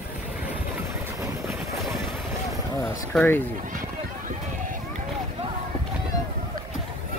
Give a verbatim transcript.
Oh, that's crazy.